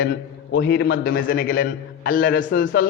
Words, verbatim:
ওহির মাধ্যমে জেনে গেলেন আল্লাহ রাসূল